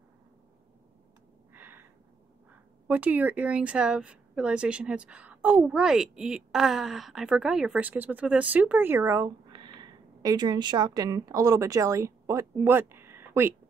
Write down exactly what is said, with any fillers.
What do your earrings have? Realization hits. Oh, right. You, uh, I forgot your first kiss was with a superhero. Adrian's shocked and a little bit jelly. What? What? Wait,